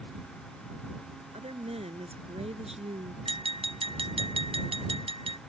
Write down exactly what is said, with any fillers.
Other men as brave as you...